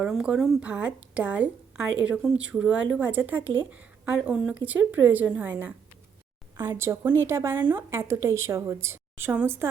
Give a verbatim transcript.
গরম গরম ভাত, ডাল আর এরকম ঝুড়ো আলু ভাজা থাকলে আর অন্য কিছুর প্রয়োজন হয় না। আর যখন এটা বানানো এতটাই সহজ, সমস্ত